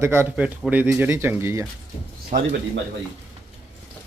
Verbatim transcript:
ਕੱਟ ਪਿੱਠ ਪੁੜੇ ਦੀ ਜਿਹੜੀ ਚੰਗੀ ਆ ਸਾਰੀ ਵੱਡੀ ਮੱਝ ਭਾਈ